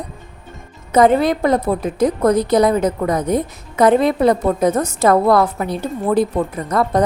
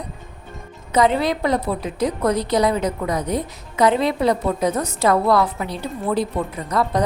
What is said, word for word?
கருவேப்பிலை போட்டுட்டு கொதிக்கலாம் விடக்கூடாது. கருவேப்பிலை போட்டதும் ஸ்டவ் ஆஃப் பண்ணிவிட்டு மூடி போட்டுருங்க. அப்போ